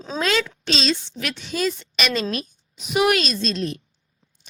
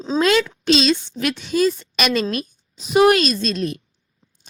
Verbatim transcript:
made peace with his enemy so easily.